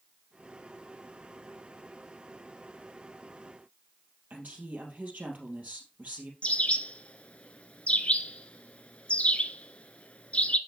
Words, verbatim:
And he of his gentleness received.